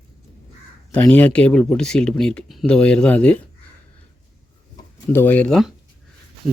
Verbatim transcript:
தனியாக கேபிள் போட்டு சீல்டு பண்ணியிருக்கு. இந்த ஒயர் தான் அது, இந்த ஒயர் தான்